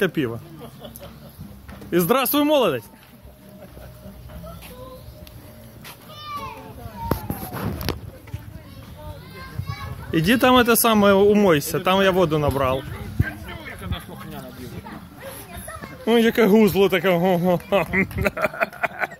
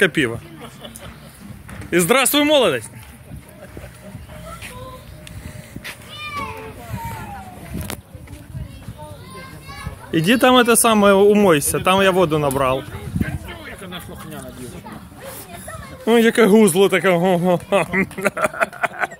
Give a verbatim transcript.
пиво. И здравствуй, молодость! Иди там это самое умойся, там я воду набрал. Ой, яке гузло таке.